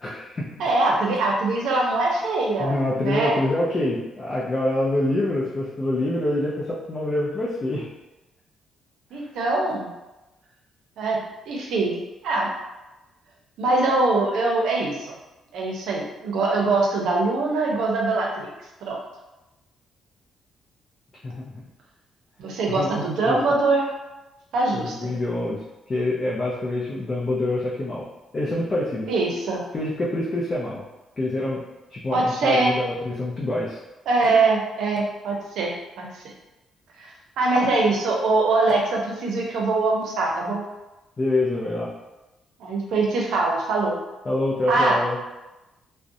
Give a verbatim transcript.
É, a atriz, a atriz ela não é feia, Não, a atriz, a atriz né? é ok. Agora, no livro, se fosse pelo livro, eu iria pensar uma mulher muito mais feia. Então, é, enfim, ah, mas eu, eu, é isso. É isso aí. Go- Eu gosto da Luna e gosto da Bellatrix. Pronto. Você gosta do Dumbledore? Tá O justo. Grindelwald, que é basicamente o Dumbledore, só que mal. Eles são muito parecidos. Isso. Acredito que é por isso que eles se amavam. Porque eles eram, tipo, uma Pode vontade de ser. eles são muito iguais. É, é, pode ser, pode ser. Ah, mas é isso. Ô, ô Alexa, eu preciso ir que eu vou almoçar, tá bom? Beleza, vai lá. Aí depois a gente se fala. Falou. Falou, até a Ah, próxima.